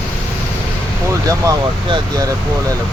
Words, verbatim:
ફૂલ જમાવટ છે અત્યારે ફૂલ એટલે